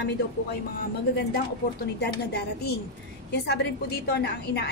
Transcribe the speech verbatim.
Marami daw po kayo mga magagandang oportunidad na darating. Kaya sabi rin po dito na ang ina